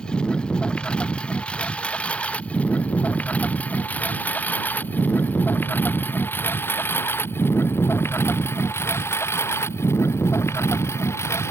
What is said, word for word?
(no speech)